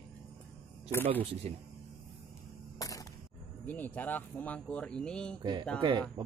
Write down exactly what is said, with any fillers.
Cukup bagus di sini. Begini cara memangkur ini. Oke, kita oke.